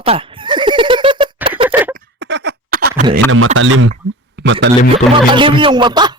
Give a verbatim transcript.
mata. Ay, na matalim. Matalim mo tumingin. Matalim yung mata.